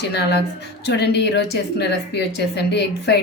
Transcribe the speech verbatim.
చాలా చూడండి ఈరోజు చేసుకునే రెసిపీ వచ్చేసండి ఎగ్ ఫ్రైడ్